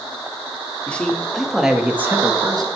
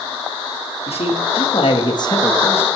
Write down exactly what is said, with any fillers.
You see, I thought I would get several calls